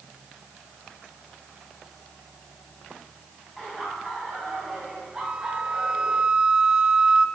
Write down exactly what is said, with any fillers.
(no speech)